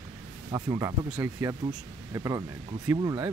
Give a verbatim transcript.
Hace un rato que es el Ciatus, eh, perdón, el Crucíbulo en la